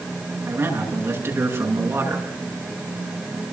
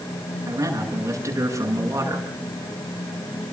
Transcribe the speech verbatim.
I ran up and lifted her from the water.